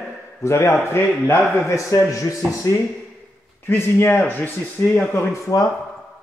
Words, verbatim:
Vous avez entré lave-vaisselle juste ici, cuisinière juste ici, encore une fois.